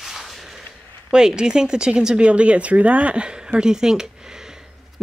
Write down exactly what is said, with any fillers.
Wait, do you think the chickens would be able to get through that? Or do you think